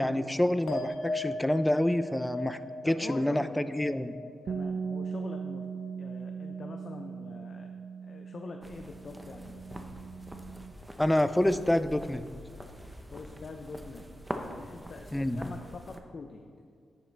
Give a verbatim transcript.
يعني في شغلي ما باحتاجش الكلام ده أوي، فما طب احتكِّيتش هو بإن أنا شغلك أحتاج AI. تمام، وشغلك مف آآ أنت مثلًا آآ شغلك إيه بالضبط يعني؟ أنا full stack dot net. full stack dot net يعني أنت إمم. استخدامك فقط coding.